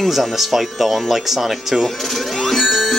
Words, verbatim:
on this fight though, unlike Sonic two.